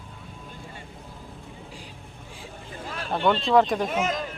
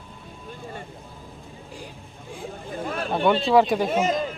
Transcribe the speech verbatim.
গোলকিপারকে দেখুন।